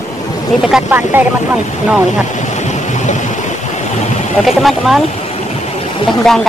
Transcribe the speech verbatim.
di dekat pantai teman-teman. No, lihat. Oke teman-teman, mudah-mudahan